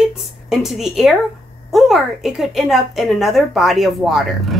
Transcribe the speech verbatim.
into the air, or it could end up in another body of water.